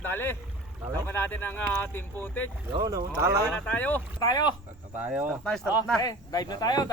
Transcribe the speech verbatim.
Dali. Sama natin ang uh, team footage. Yo, no. Dala na tayo. Tayo. Tayo. Start na, start na. Okay, dive na tayo.